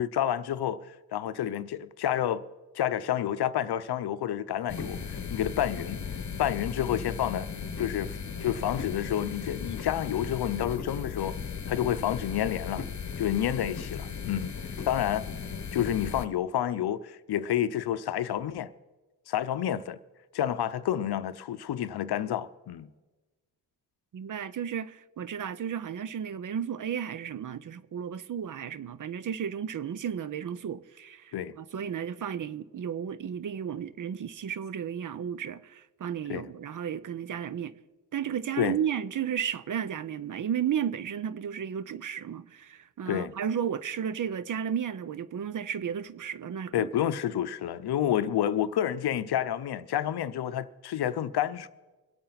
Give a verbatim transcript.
抓完之后，然后这里边加加热加点香油，加半勺香油或者是橄榄油，你给它拌匀，拌匀之后先放在，就是就是防止的时候，你这你加上油之后，你到时候蒸的时候，它就会防止粘连了，就是粘在一起了。嗯，当然就是你放油，放完油也可以，这时候撒一勺面，撒一勺面粉，这样的话它更能让它促促进它的干燥。嗯。明白，就是我知道，就是好像是那个维生素 A 还是什么，就是胡萝卜素啊还是什么，反正这是一种脂溶性的维生素。对，啊，所以呢就放一点油，以利于我们人体吸收这个营养物质，放点油，然后也可能加点面。但这个加了面，这个是少量加面吧？因为面本身它不就是一个主食吗？嗯、呃，还是说我吃了这个加了面的，我就不用再吃别的主食了？那对，不用吃主食了，因为我我我个人建议加条面，加上面之后它吃起来更干爽。